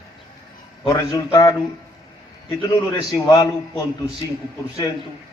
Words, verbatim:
O resultado, itinulo rin si eight point five percent